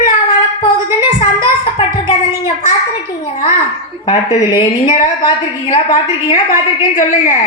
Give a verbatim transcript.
வரப்போகுதுன்னு சந்தோஷப்பட்டிருக்கதை நீங்க பாத்திருக்கீங்களா? பார்த்ததில்லையே. நீங்க யாராவது பாத்திருக்கீங்களா? பாத்திருக்கீங்களா? பாத்திருக்கேன்னு சொல்லுங்க.